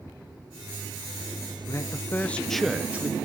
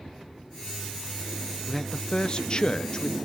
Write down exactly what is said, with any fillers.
We had the first church with